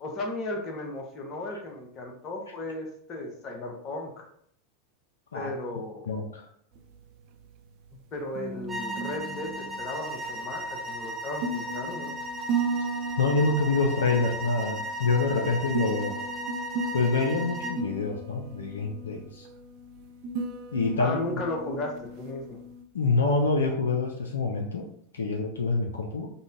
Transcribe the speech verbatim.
O sea, a mí el que me emocionó, el que me encantó fue este Cyberpunk. Pero... Ah, pero el Red Dead esperaba mucho más a como lo estaban pintando. No, yo nunca vi los trailers, nada. Yo de repente lo... Pues veía muchos videos, ¿no? De gameplays. Y tal... Ah, ¿nunca lo jugaste tú mismo? No, no había jugado hasta ese momento, que ya lo tuve en mi compu.